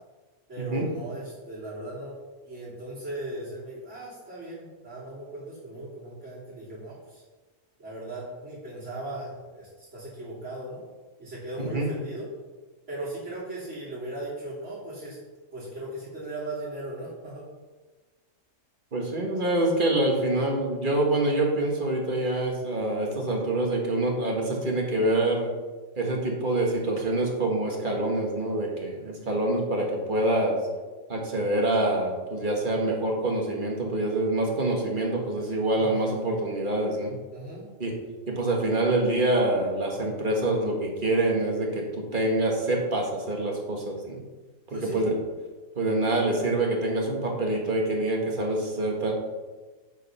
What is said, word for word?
pero Ujú. no, este, la verdad no. Y entonces él me dijo, ah, está bien, nada más no cuentes conmigo como un cadete. Le dije, no, pues la verdad ni pensaba, este, estás equivocado, ¿no? Y se quedó muy Ujú. ofendido, pero sí creo que si le hubiera dicho, no, pues sí, es, pues creo que sí tendría más dinero, ¿no? Pues sí, o sea, es que al al final, yo, bueno, yo pienso ahorita ya es a estas alturas de que uno a veces tiene que ver ese tipo de situaciones como escalones, ¿no? De que escalones para que puedas acceder a, pues ya sea mejor conocimiento, pues ya sea más conocimiento, pues es igual a más oportunidades, ¿no? Ujú, Y, y pues al final del día las empresas lo que quieren es de que tú tengas, sepas hacer las cosas, ¿no? pues Porque pues sí. de, pues de nada les sirve que tengas un papelito ahí que diga que sabes hacer tal.